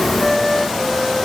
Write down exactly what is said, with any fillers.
(no speech)